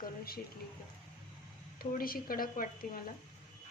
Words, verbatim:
करून शिजली का थोडीशी कडक वाटते मला,